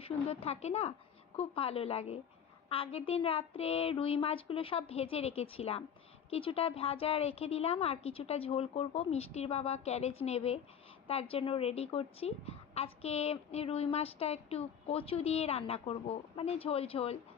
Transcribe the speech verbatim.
সুন্দর থাকে না, খুব ভালো লাগে। আগের দিন রাত্রে রুই মাছগুলো সব ভেজে রেখেছিলাম, কিছুটা ভাজা রেখে দিলাম আর কিছুটা ঝোল করব। মিষ্টির বাবা ক্যারেজ নেবে, তার জন্য রেডি করছি। আজকে রুই মাছটা একটু কচু দিয়ে রান্না করব, মানে ঝোল ঝোল।